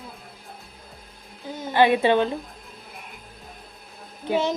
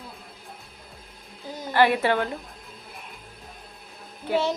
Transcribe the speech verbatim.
आगे तरह बोलो।